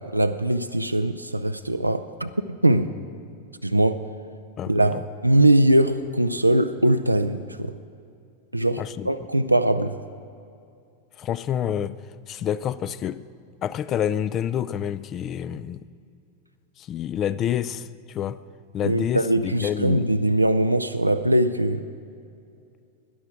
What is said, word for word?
la PlayStation, ça restera, excuse-moi, Ouais. la meilleure console all-time, tu vois. Ah, Genre, je suis- incomparable. Franchement, euh, je suis d'accord parce que après, t'as la Nintendo quand même qui est, qui, la D S, tu vois. La Mais t'as D S, c'était des, quand même justement une- des, des meilleurs moments sur la Play que.